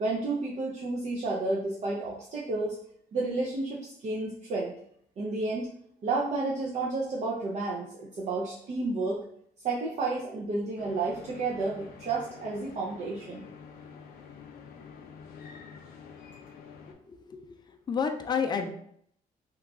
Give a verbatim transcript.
When two people choose each other despite obstacles, the relationships gain strength. In the end, love marriage is not just about romance, it's about teamwork, sacrifice, and building a life together with trust as the foundation. What I ad-